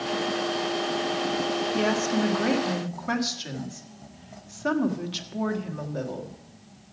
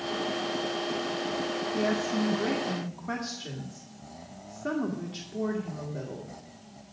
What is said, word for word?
He asked him a great many questions, some of which bored him a little.